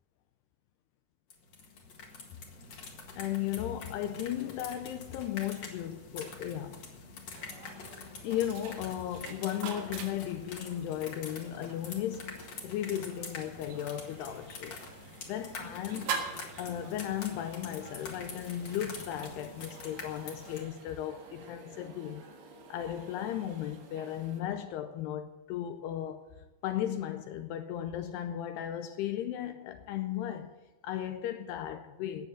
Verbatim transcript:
And you know, I think that is the most beautiful. Yeah. You know, uh, one more thing I deeply enjoy doing alone is revisiting my career without shame. When I'm uh, when I'm by myself, I can look back at mistake honestly instead of defensively. I reply moment where I messed up, not to uh, punish myself, but to understand what I was feeling and, and why I acted that way.